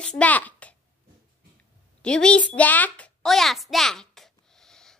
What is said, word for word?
snack. Do we snack? Oh yeah, snack.